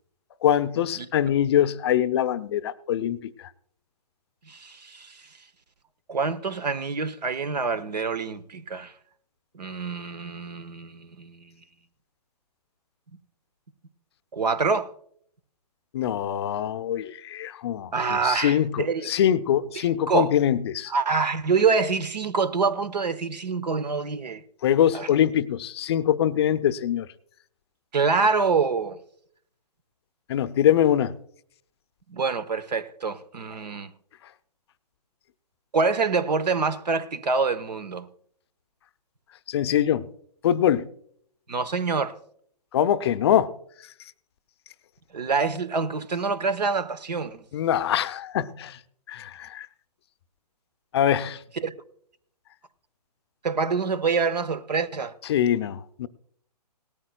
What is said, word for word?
¿Cuántos anillos hay en la bandera olímpica? ¿Cuántos anillos hay en la bandera olímpica? Mm... ¿Cuatro? No, viejo. Ah, cinco, cinco, cinco, cinco continentes. Ah, yo iba a decir cinco, tú a punto de decir cinco y no lo dije. Juegos ah. Olímpicos, cinco continentes, señor. ¡Claro! Bueno, tíreme una. Bueno, perfecto. Mm. ¿Cuál es el deporte más practicado del mundo? Sencillo. ¿Fútbol? No, señor. ¿Cómo que no? La es, aunque usted no lo crea, es la natación. No. A ver. ¿Cierto? Capaz de uno se puede llevar una sorpresa. Sí, no. no.